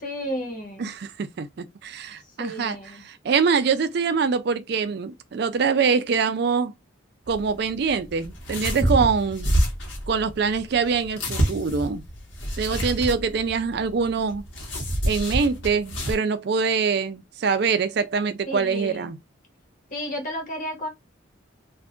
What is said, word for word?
Sí, Ajá. sí. Emma, yo te estoy llamando porque mm, la otra vez quedamos como pendientes, pendientes con, con los planes que había en el futuro. Tengo entendido que tenías algunos en mente, pero no pude saber exactamente cuáles Sí, eran. sí, yo te lo quería contar